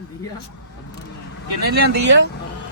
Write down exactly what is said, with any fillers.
ਕਿੰਨੇ ਲਿਆਂਦੀ ਆ?